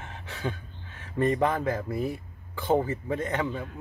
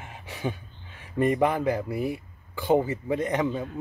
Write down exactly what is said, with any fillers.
มีบ้านแบบนี้โควิดไม่ได้แอมนะ